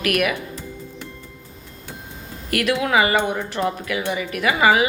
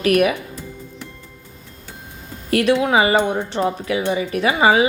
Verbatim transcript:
இதுவும் நல்ல ஒரு ட்ராபிக்கல் வெரைட்டி தான். நல்ல